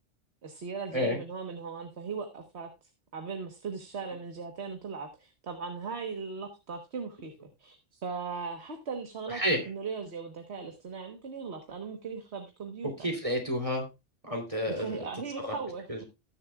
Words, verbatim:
السيارة جاية من ايه. هون من هون، فهي وقفت عبين ما صفد الشارع من جهتين وطلعت. طبعا هاي اللقطة كتير مخيفة. فحتى الشغلات صحيح. التكنولوجيا والذكاء الاصطناعي ممكن يغلط، لأنه ممكن يخرب الكمبيوتر. وكيف لقيتوها عم ت- فهي هي تتصرف بتخوف. بشكل